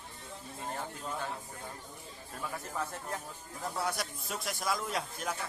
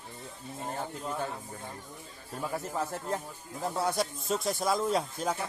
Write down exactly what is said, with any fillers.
mengenai aktivitas. Terima kasih Pak Asep ya. Mudah-mudahan Pak Asep sukses selalu ya. Silakan.